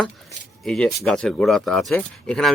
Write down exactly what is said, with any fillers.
এই যে গাছের গোড়াটা আছে এখানে